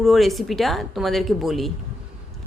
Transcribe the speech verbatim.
পুরো রেসিপিটা তোমাদেরকে বলি।